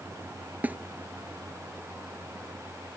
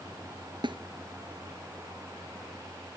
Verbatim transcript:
(no speech)